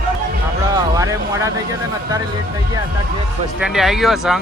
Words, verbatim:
આપણે સવારે મોડા થઈ ગયા હતા ને અત્યારે લેટ થઈ ગયા. અત્યારે બસ સ્ટેન્ડે આવી ગયો સંઘ.